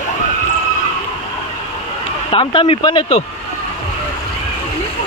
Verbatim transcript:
तामतामी पण येतो.